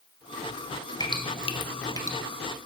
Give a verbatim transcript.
(no speech)